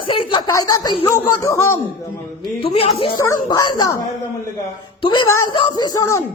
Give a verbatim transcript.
इथला कायदा तर यू गो टू होम. तुम्ही ऑफिस सोडून बाहेर जा. तुम्ही बाहेर जा ऑफिस सोडून.